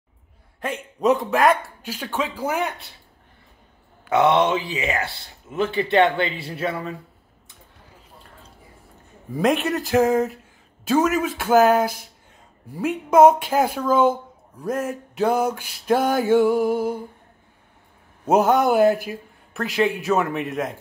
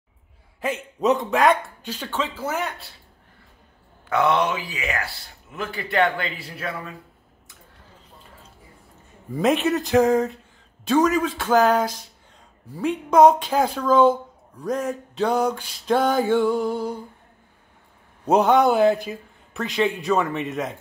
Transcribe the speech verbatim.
Hey, welcome back. Just a quick glance. Oh, yes. Look at that, ladies and gentlemen. Making a turd, doing it with class, meatball casserole, Red Dog style. We'll holler at you. Appreciate you joining me today.